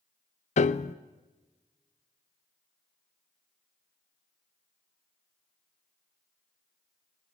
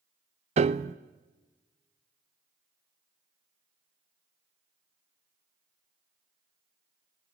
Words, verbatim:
(no speech)